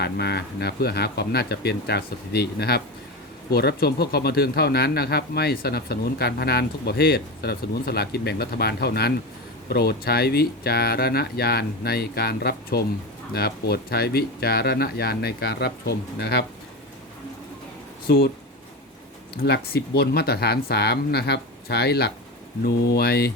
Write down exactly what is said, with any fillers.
ผ่านมานะเพื่อหาความน่าจะเป็นจากสถิตินะครับโปรดรับชมเพื่อความบันเทิงเท่านั้นนะครับไม่สนับสนุนการพนันทุกประเภทสนับสนุนสลากกินแบ่งรัฐบาลเท่านั้นโปรดใช้วิจารณญาณในการรับชมนะครับโปรดใช้วิจารณญาณในการรับชมนะครับสูตรหลักสิบบนมาตรฐานสามนะครับใช้หลักหน่วย